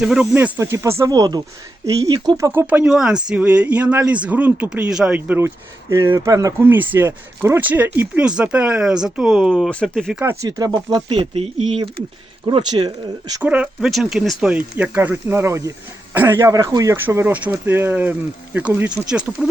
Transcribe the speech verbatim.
Виробництво, типу заводу, і, і купа-купа нюансів, і аналіз ґрунту приїжджають, беруть, і, певна комісія. Коротше, і плюс за, те, за ту сертифікацію треба платити. І, коротше, шкура вичинки не стоїть, як кажуть в народі. Я врахую, якщо вирощувати екологічно чисту продукцію,